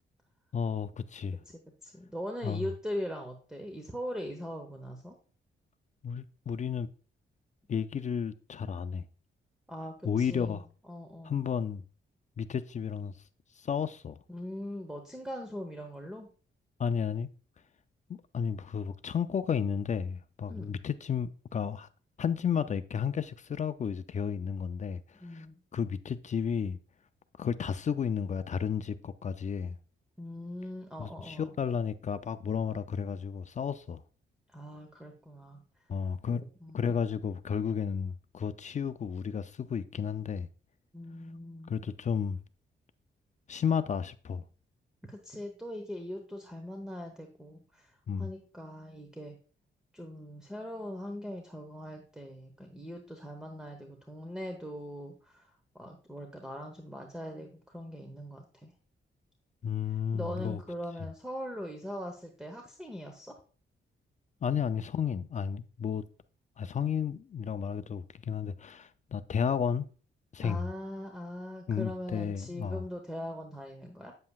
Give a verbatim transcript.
어, 그치. 그치, 그치. 너는 어, 이웃들이랑 어때? 이 서울에 이사 오고 나서? 우리, 우리는 얘기를 잘 안 해. 아, 그치. 오히려 어, 어. 한번 밑에 집이랑 싸- 싸웠어. 음, 뭐, 층간소음 이런 걸로? 아니, 아니. 아니, 그 창고가 있는데, 막 음, 밑에 집가 한 집마다 이렇게 한 개씩 쓰라고 이제 되어 있는 건데, 음, 그 밑에 집이 그걸 다 쓰고 있는 거야. 다른 집 것까지. 음, 어, 그래서 어, 어. 치워달라니까 막 뭐라 뭐라 그래가지고 싸웠어. 아, 그랬구나. 어, 그, 음, 그래가지고 결국에는 그거 치우고 우리가 쓰고 있긴 한데, 음. 그래도 좀 심하다 싶어. 그치. 또 이게 이웃도 잘 만나야 되고 음, 하니까 이게 좀 새로운 환경에 적응할 때 약간 이웃도 잘 만나야 되고 동네도 막 뭐랄까 나랑 좀 맞아야 되고 그런 게 있는 것 같아. 음, 너는 뭐, 그러면 그치. 서울로 이사 왔을 때 학생이었어? 아니, 아니, 성인. 아니, 뭐, 아니, 성인이라고 말하기도 웃기긴 한데, 나 대학원생 아, 아, 그러면은 때, 어, 지금도 대학원 다니는 거야?